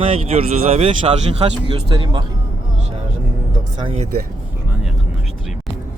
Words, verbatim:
Gidiyoruz Özay Bey. Şarjın kaç? Bir göstereyim bakayım. Şarjım doksan yedi. Buradan yakınlaştırayım.